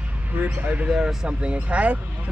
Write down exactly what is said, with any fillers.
group over there or something, okay?